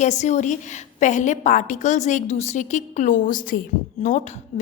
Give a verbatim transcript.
कैसे हो रही है, पहले पार्टिकल्स एक दूसरे के क्लोज थे, नॉट